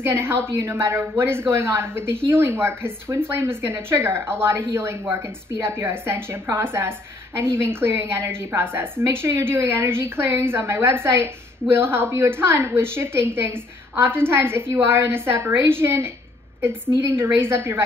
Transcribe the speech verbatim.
going to help you no matter what is going on with the healing work, because Twin Flame is going to trigger a lot of healing work and speed up your ascension process and even clearing energy process. Make sure you're doing energy clearings on my website. Will help you a ton with shifting things. Oftentimes, if you are in a separation, it's needing to raise up your